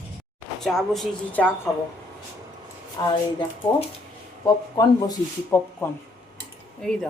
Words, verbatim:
চা বসিয়েছি, চা খাবো। আর এই দেখো পপকর্ন বসিয়েছি, পপকর্ন এই দেখো।